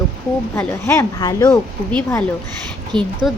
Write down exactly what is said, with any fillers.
খুব ভালো, হ্যাঁ ভালো, খুবই ভালো, কিন্তু